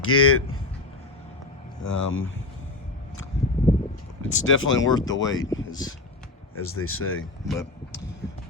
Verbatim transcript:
get. Um, it's definitely worth the wait, as, as they say. But